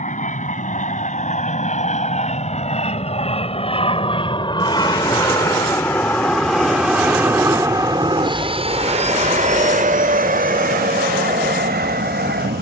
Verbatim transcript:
(no speech)